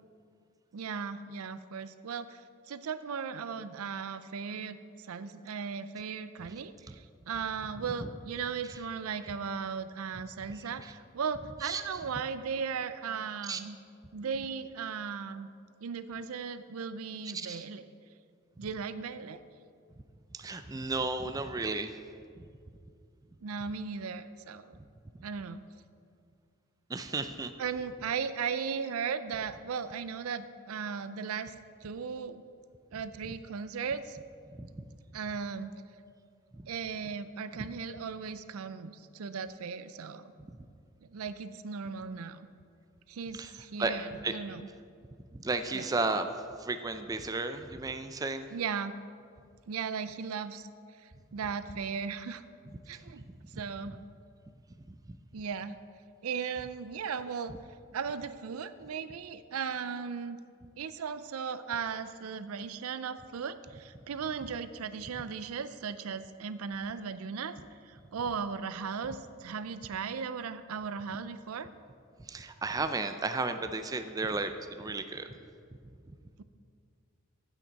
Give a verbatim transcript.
Yeah, yeah, of course. Well, to talk more about uh fair sals uh, fair Cali, uh, well, you know, it's more like about uh salsa. Well, I don't know why they are um they uh in the concert will be baile. Do you like baile? No, not really. No, me neither. So I don't know. And I I heard that. Well, I know that uh the last two uh, three concerts um uh, Arcangel always comes to that fair, so like it's normal now. He's like, here. I don't know. it, like he's a frequent visitor. You mean saying? Yeah, yeah, like he loves that fair. So yeah, and yeah, well, about the food, maybe um, it's also a celebration of food. People enjoy traditional dishes such as empanadas bayunas or aborrajados. Have you tried aborra- aborrajados before? I haven't. I haven't, but they say they're like really good.